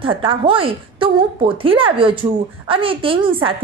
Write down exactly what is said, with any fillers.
થતા હોય તો હું પોથી લાવ્યો છું અને તેની સાથે